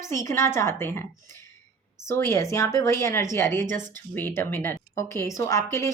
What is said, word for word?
सीखना चाहते हैं। सो यस, यहाँ पे वही एनर्जी आ रही है, just wait a minute. Okay, सो आपके लिए